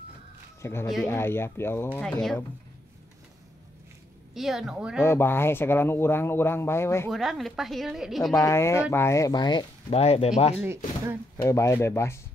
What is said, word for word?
segala diayap ya Allah ya Rob. Iya nu urang. Oh bae segala nu urang nu urang bae weh. Urang lipah hili di. Bae bae bae bae bebas. Eh bae bebas.